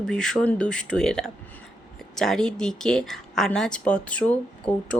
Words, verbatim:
ভীষণ দুষ্টু এরা। চারিদিকে আনাজপত্র কৌটো